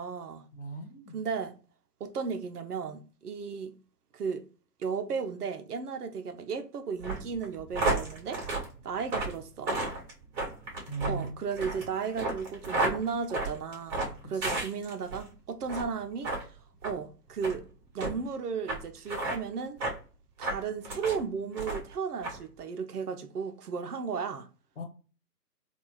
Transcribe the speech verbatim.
아, 근데 어떤 얘기냐면 이 그 여배우인데 옛날에 되게 막 예쁘고 인기 있는 여배우였는데 나이가 들었어. 어, 그래서 이제 나이가 들고 좀 못 나아졌잖아. 그래서 고민하다가 어떤 사람이 어, 그 약물을 이제 주입하면은 다른 새로운 몸으로 태어날 수 있다 이렇게 해가지고 그걸 한 거야. 어?